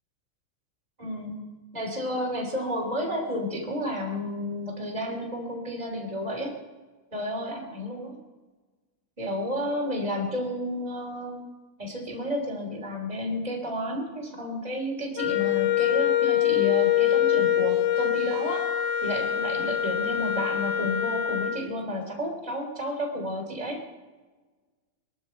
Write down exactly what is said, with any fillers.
Ừ. Ngày xưa ngày xưa hồi mới ra trường chị cũng làm một thời gian bên công công ty gia đình kiểu vậy á. Trời ơi ám ảnh luôn á. Kiểu ờ, mình làm chung ờ, ngày xưa chị mới ra trường là chị làm bên kế toán, cái xong cái cái chị mà kế chị ờ, kế toán trưởng của công ty đó á, thì lại lại lại tuyển thêm một bạn mà cùng vô cùng với chị luôn, và là cháu cháu cháu cháu của chị ấy.